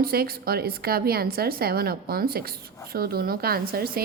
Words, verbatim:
Six और इसका भी आंसर सेवन अपॉन सिक्स। सो दोनों का आंसर सेम